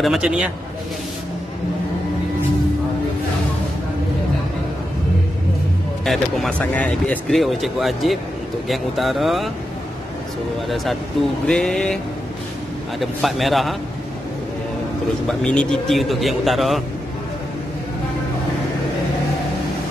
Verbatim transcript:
Ada macam ni lah. Ada pemasangan A B S grey oleh Cikgu Ajib untuk geng utara. So ada satu grey, ada empat merah. Terus buat mini T T untuk geng utara.